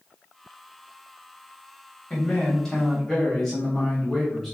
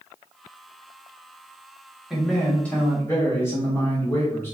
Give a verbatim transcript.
In men, talent varies and the mind wavers.